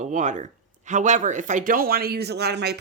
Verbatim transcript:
water. However, if I don't want to use a lot of my